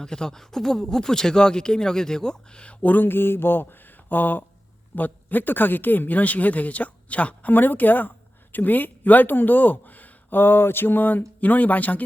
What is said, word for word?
그래서 후프, 후프 제거하기 게임이라고 해도 되고, 오른기 뭐, 어, 뭐, 획득하기 게임, 이런 식으로 해도 되겠죠? 자, 한번 해볼게요. 준비. 이 활동도, 어, 지금은 인원이 많지 않기